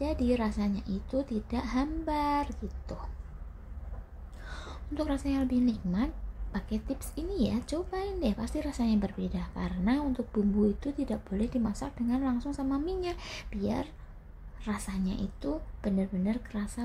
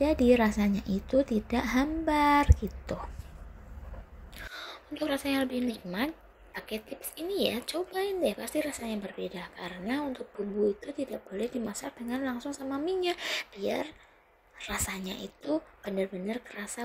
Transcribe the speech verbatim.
Jadi rasanya itu tidak hambar gitu. Untuk rasanya lebih nikmat, pakai tips ini ya, cobain deh, pasti rasanya berbeda. Karena untuk bumbu itu tidak boleh dimasak dengan langsung sama minyak, biar rasanya itu benar-benar kerasa